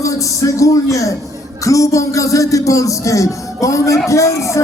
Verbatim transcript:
Szczególnie klubom Gazety Polskiej, bo one pierwsze